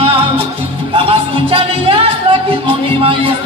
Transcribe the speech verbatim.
Hagas un chaleco, la que no iba a